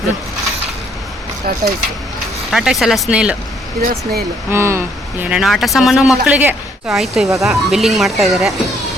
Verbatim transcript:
Tata ice ಅಲ್ಲ snail ಇದು snail. ಹ್ಞೂ ಏನೇನೋ ಆಟ ಸಾಮಾನು ಮಕ್ಕಳಿಗೆ ಆಯಿತು. ಇವಾಗ ಬಿಲ್ಲಿಂಗ್ ಮಾಡ್ತಾ ಇದ್ದಾರೆ.